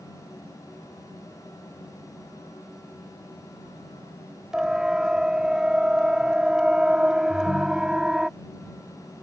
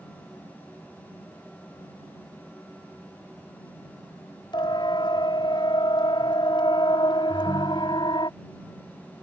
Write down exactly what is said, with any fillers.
(no speech)